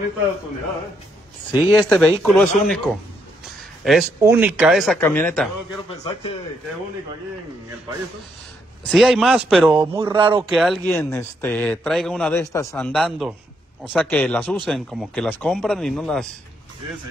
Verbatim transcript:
Sí, este vehículo es único. Es única esa camioneta. Yo quiero pensar que, que es único aquí en el país, ¿no? Sí hay más, pero muy raro que alguien este, traiga una de estas andando. O sea, que las usen, como que las compran y no las... Sí, sí.